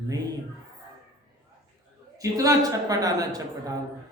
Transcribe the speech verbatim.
नहीं, जितना छटपटाना छटपटा लो।